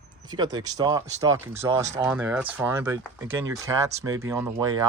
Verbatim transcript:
if you got the stock, stock exhaust on there, that's fine. But again, your cats may be on the way out.